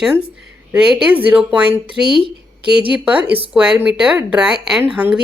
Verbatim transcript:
Rate is zero point three kilograms per square meter dry and hungry